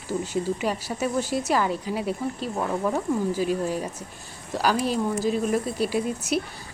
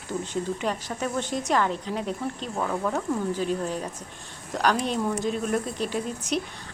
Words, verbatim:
তুলসী দুটো একসাথে বসিয়েছি। আর এখানে দেখুন কি বড় বড় মঞ্জুরি হয়ে গেছে। তো আমি এই মঞ্জুরিগুলোকে কেটে দিচ্ছি।